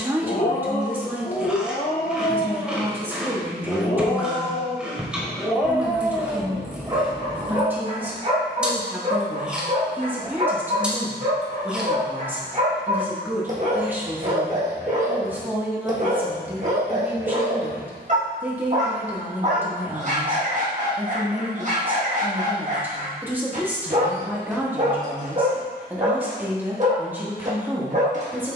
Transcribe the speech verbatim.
Trying to avoid all this like this because my heart is filled and going to cry. When I go to him, my tears will have their way. He is apprentice to the moon, whatever it was, and is a good, bashful fellow, always falling in love with something and being ashamed of it. They gave my darling into my arms, and for many nights I never left her. It was at this time that my guardian joined us and asked Ada when she would come home, and